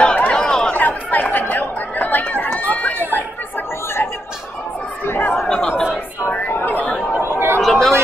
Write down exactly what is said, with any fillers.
No, no, that was like the no one. They're like, like for some reason I didn't. I'm so sorry. There's a million.